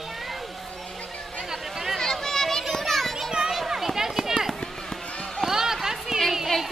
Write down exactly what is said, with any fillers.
Venga, preparado.